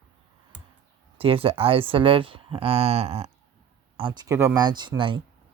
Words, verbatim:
ঠিক আছে, আইএসএলের আজকে তো ম্যাচ নাই।